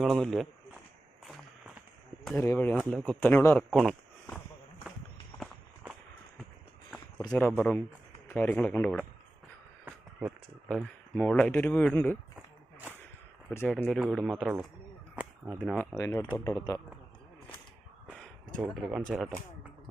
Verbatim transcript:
ൊന്നുമില്ല ചെറിയ വഴി നല്ല കുത്തനെയുള്ള ഇറക്കണം കുറച്ച് റബ്ബറും കാര്യങ്ങളൊക്കെ ഉണ്ട് ഇവിടെ കുറച്ച് ഇവിടെ മുകളിലായിട്ടൊരു വീടുണ്ട് ഒരു ചേട്ടൻ്റെ ഒരു വീട് മാത്രമേ ഉള്ളൂ അതിനാ അതിൻ്റെ തൊട്ടടുത്ത ചുവട്ടിൽ കാണിച്ചു തരാം കേട്ടോ